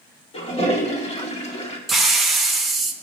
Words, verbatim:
(no speech)